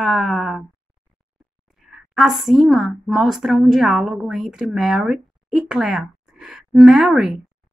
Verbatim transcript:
A... Acima mostra um diálogo entre Mary e Claire. Mary